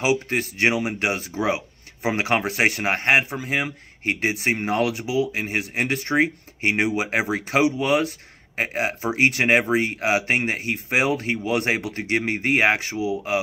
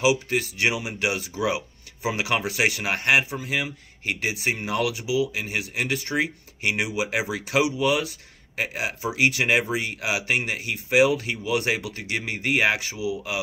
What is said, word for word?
hope this gentleman does grow. From the conversation I had from him, he did seem knowledgeable in his industry. He knew what every code was. Uh, for each and every uh, thing that he failed, he was able to give me the actual uh,